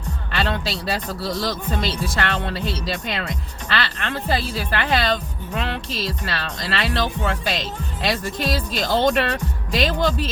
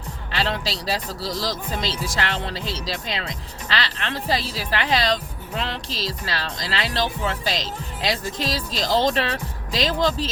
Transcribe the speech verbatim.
I don't think that's a good look to make the child want to hate their parent. I, I'm going to tell you this. I have grown kids now, and I know for a fact, as the kids get older, they will be